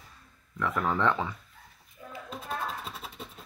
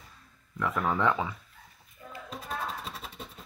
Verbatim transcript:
Nothing on that one.